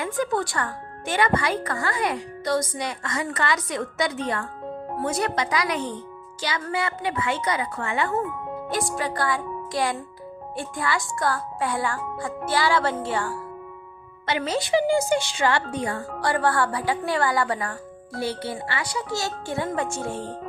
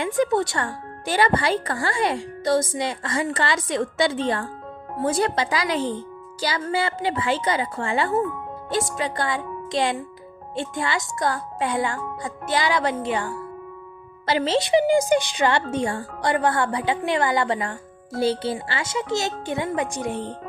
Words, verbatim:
से पूछा, तेरा भाई कहाँ है? तो उसने अहंकार से उत्तर दिया, मुझे पता नहीं, क्या मैं अपने भाई का रखवाला हूँ? इस प्रकार कैन इतिहास का पहला हत्यारा बन गया। परमेश्वर ने उसे श्राप दिया और वह भटकने वाला बना, लेकिन आशा की एक किरण बची रही।